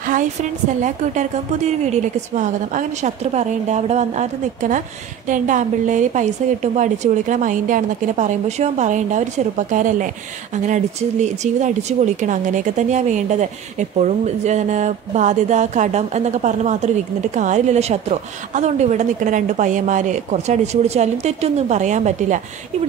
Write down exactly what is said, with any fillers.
Hi friends, എല്ലാ കൂട്ടുകാർക്കും പുതിയൊരു വീഡിയോയിലേക്ക് സ്വാഗതം. അങ്ങനെ ശത്രു പറയുന്നുണ്ട് അവിടെ വന്ന് അത് നിൽക്കുന്ന രണ്ട് ആമ്പിള്ളേർ പൈസ കിട്ടുമ്പോൾ അടിച്ചു പൊളിക്കണ മൈൻഡാണെന്നൊക്കെ പറയുമ്പോൾ ശിവൻ പറയുന്നുണ്ട് അവർ ചെറുപ്പക്കാരല്ലേ, അങ്ങനെ അടിച്ച് ജീവിതം അടിച്ചു പൊളിക്കണം, അങ്ങനെയൊക്കെ തന്നെയാണ് വേണ്ടത്. എപ്പോഴും ബാധ്യത കടം എന്നൊക്കെ പറഞ്ഞ് മാത്രം ഇരിക്കുന്നിട്ട് കാര്യമില്ലല്ലോ ശത്രു. അതുകൊണ്ട് ഇവിടെ നിൽക്കുന്ന രണ്ട് പയ്യന്മാർ കുറച്ച് അടിച്ചു പൊളിച്ചാലും തെറ്റൊന്നും പറയാൻ പറ്റില്ല. ഇവിടെ